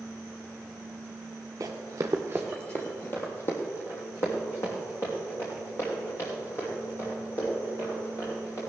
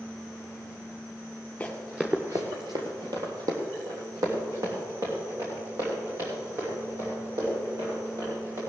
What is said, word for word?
(no speech)